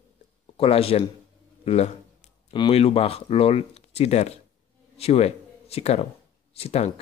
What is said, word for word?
collagène la muy lu baax lool ci der ci we ci karaw ci tànk